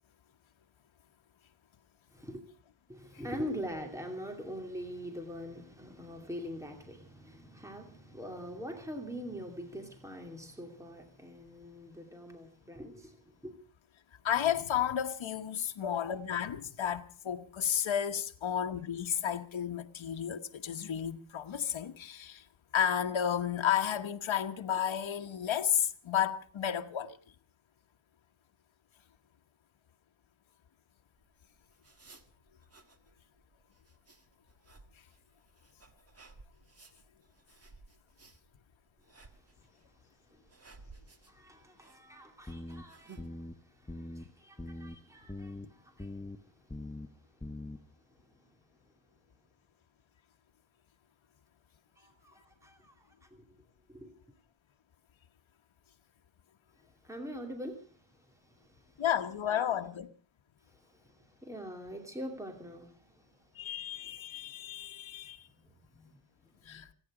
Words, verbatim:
I'm glad I'm not only the one uh, feeling that way. Have uh, what have been your biggest finds so far in the term of brands? I have found a few smaller brands that focuses on recycled materials, which is really promising. And um, I have been trying to buy less but better quality. Am I audible? Yeah, you are audible. Yeah, it's your part now.